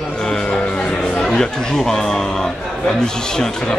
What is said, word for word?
euh, où il y a toujours un, un musicien très important.